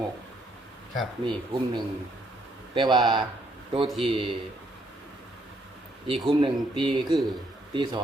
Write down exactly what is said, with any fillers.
หกครับนี่คุ้มหนึ่งแต่ว่าตัวที่อีกคุ้มหนึ่งตีคือตีสอง